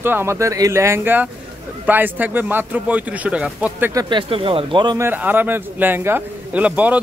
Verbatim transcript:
তো আমাদের এই লেহেঙ্গা প্রাইস থাকবে মাত্র পঁয়ত্রিশশো টাকা, প্রত্যেকটা পেস্টেল কালার, গরমের আরামের লেহেঙ্গা, এগুলো বড়